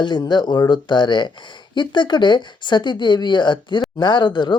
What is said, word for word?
ಅಲ್ಲಿಂದ ಹೊರಡುತ್ತಾರೆ. ಇತ್ತ ಕಡೆ ಸತಿದೇವಿಯ ಹತ್ತಿರ ನಾರದರು